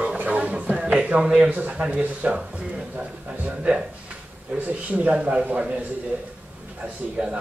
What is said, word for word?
예, 경험내용에서 잠깐 얘기했었죠. 네. 잠깐 하셨는데 여기서 힘이란 말 보면서 이제 다시 얘기가 나.